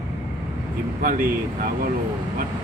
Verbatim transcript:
หิมพลีถาวโรวัด